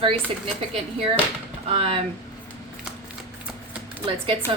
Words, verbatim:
very significant here. Um, let's get some